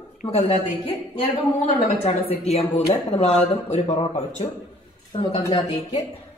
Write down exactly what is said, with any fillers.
നമുക്ക് അതിനകത്തേക്ക് ഞാനിപ്പോൾ മൂന്നെണ്ണം വെച്ചാണ് സെറ്റ് ചെയ്യാൻ പോകുന്നത്. നമ്മൾ ആദ്യം ഒരു പൊറോട്ട വെച്ചു. നമുക്ക് അതിനകത്തേക്ക്